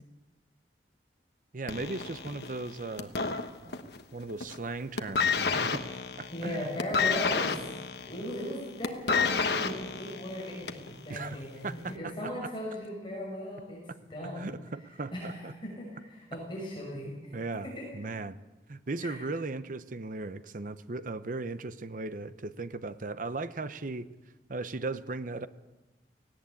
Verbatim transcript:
Yeah, maybe it's just one of those uh, one of those slang terms. Yeah, if someone tells you farewell, it's done. Officially. Yeah, man. These are really interesting lyrics, and that's re- a very interesting way to, to think about that. I like how she uh, she does bring that